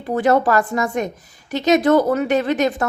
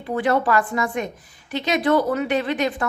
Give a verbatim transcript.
पूजा उपासना से, ठीक है, जो उन देवी देवताओं